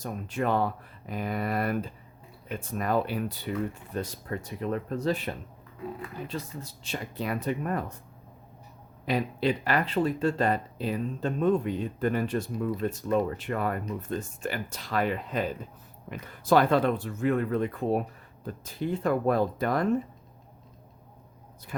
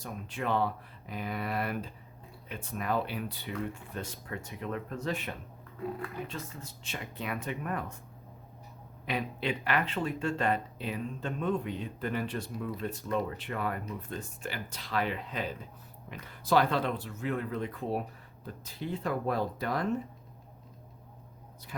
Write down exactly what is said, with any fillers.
own jaw, and it's now into this particular position. And just this gigantic mouth. And it actually did that in the movie. It didn't just move its lower jaw, it moved this entire head. Right? So I thought that was really, really cool. The teeth are well done.